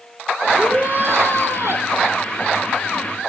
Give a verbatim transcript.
(no speech)